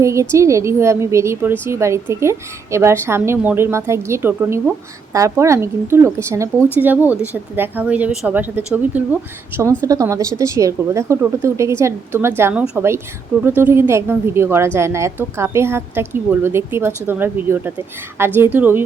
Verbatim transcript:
হয়ে গেছি, রেডি হয়ে আমি বেরিয়ে পড়েছি বাড়ি থেকে। এবার সামনে মোড়ের মাথায় গিয়ে টোটো নিব, তারপর আমি কিন্তু লোকেশানে পৌঁছে যাব, ওদের সাথে দেখা হয়ে যাবে, সবার সাথে ছবি তুলব, সমস্তটা তোমাদের সাথে শেয়ার করব। দেখো টোটোতে উঠে গেছি, আর তোমরা জানো সবাই টোটোতে উঠে কিন্তু একদম ভিডিও করা যায় না, এত কাপে হাতটা কি বলবো, দেখতেই পাচ্ছ তোমরা ভিডিওটাতে। আর যেহেতু রবি